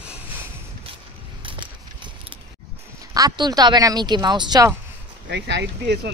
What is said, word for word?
আর তুলতে হবে না মিকি মাউস, চ এই সাইড দিয়ে